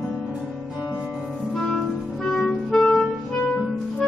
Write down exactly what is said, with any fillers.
(no speech)